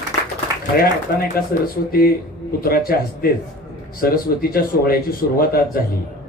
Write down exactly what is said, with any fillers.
खऱ्या अर्थाने एका सरस्वती पुत्राच्या हस्तेच सरस्वतीच्या सोहळ्याची सुरुवात आज झाली.